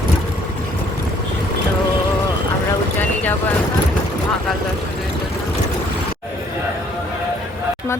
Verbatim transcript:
তো আমরা উজ্জয়িনী যাবো এখন মহাকাল দর্শনের জন্য।